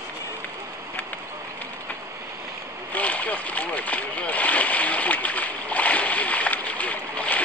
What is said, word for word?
часто бывает, приезжаешь, не уходишь.